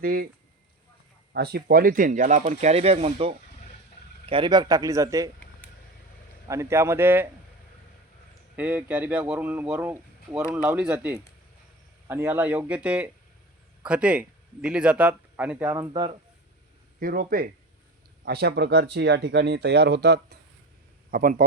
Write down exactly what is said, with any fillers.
ती अशी पॉलिथिन ज्याला आपण कॅरी बॅग म्हणतो, कॅरी बॅग टाकली जाते आणि त्यामध्ये हे कॅरी बॅग वरून वरून वरून लावली जाते आणि याला योग्य ते खते दिली जातात आणि त्यानंतर ही रोपे अशा प्रकारची या ठिकाणी तयार होतात. आपण